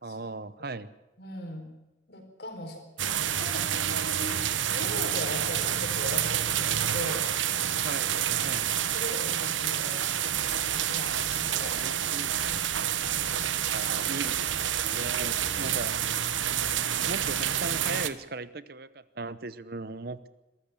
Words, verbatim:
ああ、はい。うん。物価もそ、そうですね。日本ではやっぱり結構安いんですけど、はい、はい。すごい美味しいのは、あります。いい、ああ、いいですね。なんか、もっと本当に早いうちから言っとけばよかったなって自分思って。